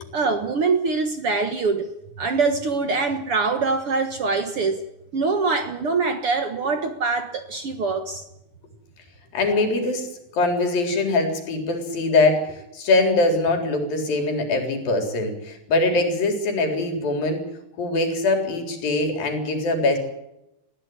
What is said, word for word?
A woman feels valued, understood, and proud of her choices, no, ma- no matter what path she walks. And maybe this conversation helps people see that strength does not look the same in every person, but it exists in every woman who wakes up each day and gives her best.